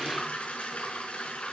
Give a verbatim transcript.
(no speech)